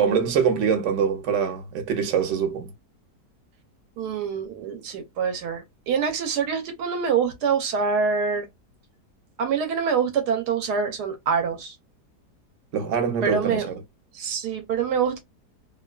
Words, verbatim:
Hombres no se complican tanto para estilizarse, supongo. Mm, sí, puede ser. Y en accesorios, tipo, no me gusta usar. A mí lo que no me gusta tanto usar son aros. Los aros no te Pero gustan me. usar. Sí, pero me gusta.